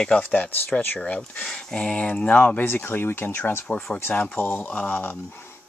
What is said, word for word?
take off that stretcher out, and now basically we can transport, for example, um,